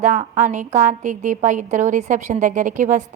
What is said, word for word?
అని కార్తీక్ దీప ఇద్దరు రిసెప్షన్ దగ్గరికి వస్తారు.